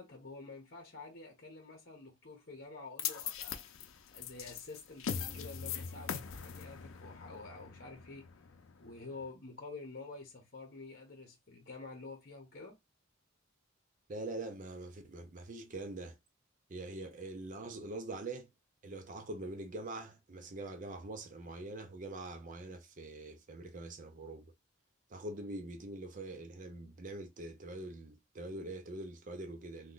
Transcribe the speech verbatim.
طب هو ما ينفعش عادي اكلم مثلا دكتور في جامعه واقول له زي اسيستنت كده اللي انا اساعدك في حاجاتك او مش عارف ايه، وهو مقابل ان هو يسفرني ادرس في الجامعه اللي هو فيها وكده؟ لا لا لا، ما ما في ما ما فيش الكلام ده. هي هي اللي قصد اللي قصد عليه، اللي هو تعاقد ما بين الجامعه، مثلا جامعه جامعه في مصر معينه وجامعه معينه في في امريكا مثلا او في اوروبا. التعاقد ده بي- بيتم اللي هو فيه اللي احنا بنعمل ت- تبادل تبادل ايه تبادل الكوادر وكده، ال-